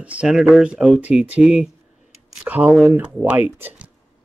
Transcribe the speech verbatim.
Senators, O T T, Colin White.